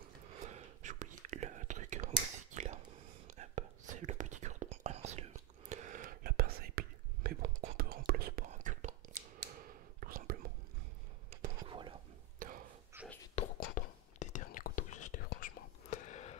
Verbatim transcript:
J'oublie le truc aussi qu'il a. C'est le petit cure-dent. Ah non, c'est le la pince à épiler. Mais bon, qu'on peut remplacer par un cure-dent. Tout simplement. Donc voilà. Je suis trop content des derniers couteaux que j'ai achetés, franchement.